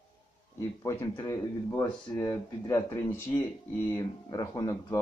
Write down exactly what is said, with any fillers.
І потім три, відбулося підряд три нічиї і рахунок два.